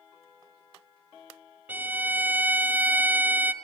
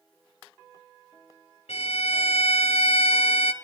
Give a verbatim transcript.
(no speech)